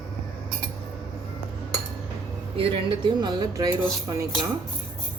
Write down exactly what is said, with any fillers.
இது ரெண்டுத்தையும் நல்லா ட்ரை ரோஸ்ட் பண்ணிக்கலாம்.